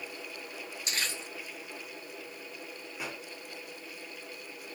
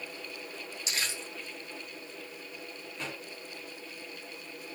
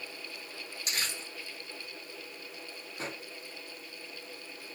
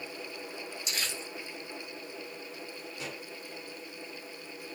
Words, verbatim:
(no speech)